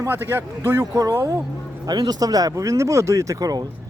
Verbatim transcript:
Мати як дою корову, а він доставляє, бо він не буде доїти корову.